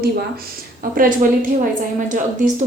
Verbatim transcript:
दिवा प्रज्वलित ठेवायचा आहे, म्हणजे अगदीच